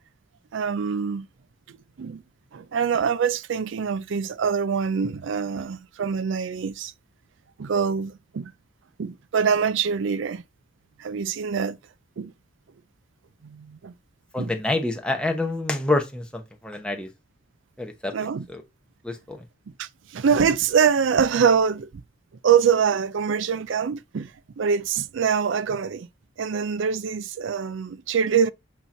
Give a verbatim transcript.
Um, I don't know. I was thinking of this other one uh, from the nineties called "But I'm a Cheerleader." Have you seen that? From the nineties. I, I don't remember seeing something from the nineties that is epic. No, So please tell me. no. It's uh, about also a conversion camp, but it's now a comedy. And then there's this um, cheerleader.